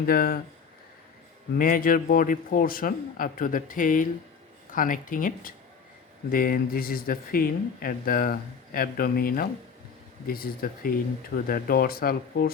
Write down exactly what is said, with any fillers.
the major body portion up to the tail, connecting it. Then this is the fin at the abdominal. This is the fin to the dorsal portion.